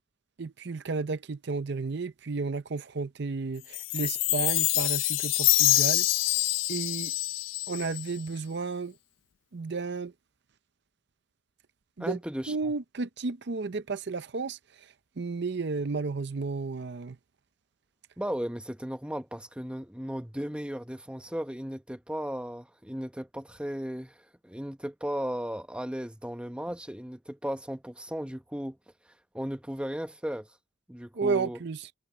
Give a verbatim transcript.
Et puis le Canada qui était en dernier. Et puis on a confronté l'Espagne, par la suite le Portugal. Et on avait besoin d'un Un d'un peu de sang. tout petit pour dépasser la France. Mais euh, malheureusement, euh, Bah ouais, mais c'était normal parce que no- nos deux meilleurs défenseurs, ils n'étaient pas, ils n'étaient pas très, ils n'étaient pas à l'aise dans le match, ils n'étaient pas à cent pour cent, du coup, on ne pouvait rien faire. Du ouais, en coup, plus.